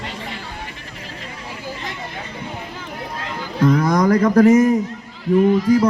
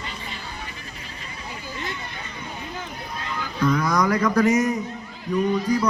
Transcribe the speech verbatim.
เอาเลยครับตอนนี้อยู่ที่บอล